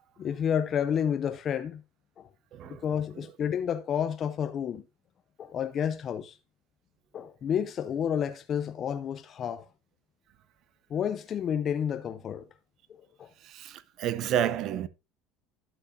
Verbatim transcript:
if you are traveling with a friend, because splitting the cost of a room or guest house makes the overall expense almost half while still maintaining the comfort. Exactly.